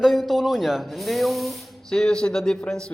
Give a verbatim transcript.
Yung tulo niya, hindi yung see, see the difference